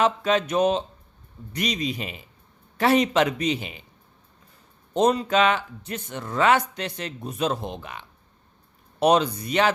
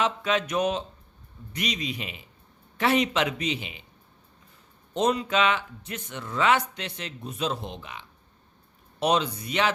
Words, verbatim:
आपका जो बीवी हैं कहीं पर भी हैं, उनका जिस रास्ते से गुज़र होगा और ज़्यादा